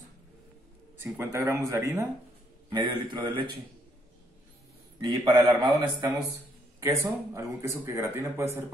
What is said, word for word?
cincuenta gramos de harina, medio litro de leche. Y para el armado necesitamos queso, algún queso que gratine, puede ser